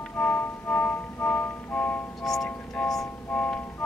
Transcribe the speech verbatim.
Just stick with this.